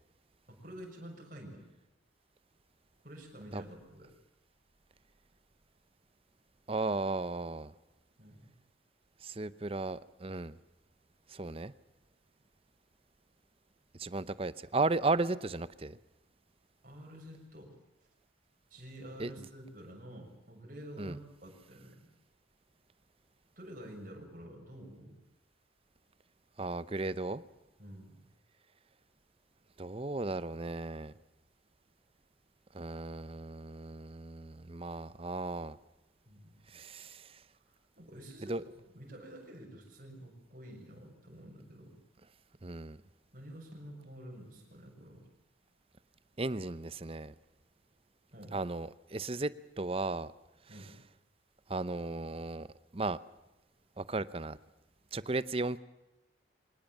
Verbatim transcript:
これが一番高いんだ。これしか見なかった。ああ、うん、スープラ、うん、そうね。一番高いやつ。R、アールゼット じゃなくて アールゼット、ジーアール スープラのグレードがあったよね。うん、どれがいいんだろう、これは。どう思う？ああ、グレード、うん、どうだろうね。うーん、まあ、ああ。えっと、見た目だけで言うと普通にかっこいいなって思うんだけど。うん。何がそんな変わるんですかね、これは。エンジンですね。うん、あの、エスゼット は、うん、あのー、まあ、わかるかな。直列よん